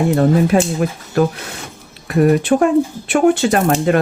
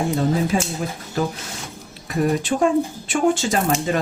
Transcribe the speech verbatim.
많이 넣는 편이고 또 그 초간 초고추장 만들어